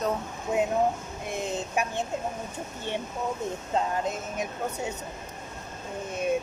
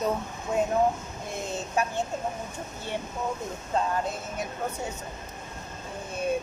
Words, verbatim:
Bueno, eh, también tengo mucho tiempo de estar en el proceso. Eh,